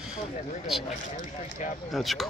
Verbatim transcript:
That's cool.